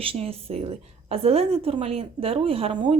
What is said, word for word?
сили, а зелений турмалін дарує гармонію